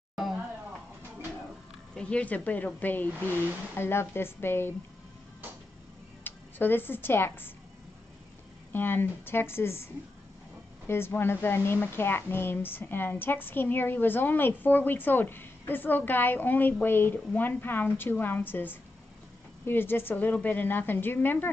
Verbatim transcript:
Oh. So here's a little baby. I love this babe. So this is Tex. And Tex is, is one of the Name a Cat names. And Tex came here, he was only four weeks old. This little guy only weighed one pound, two ounces. He was just a little bit of nothing. Do you remember